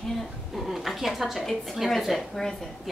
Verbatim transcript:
can't. Mm-mm, I can't touch it. It's, I can't where touch is it? it? Where is it? Yeah.